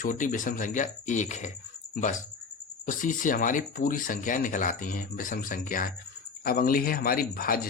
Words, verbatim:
छोटी विषम संख्या एक है। बस उसी से हमारी पूरी संख्याएं निकल आती हैं, विषम संख्याएं। अब अगली है हमारी भाज्य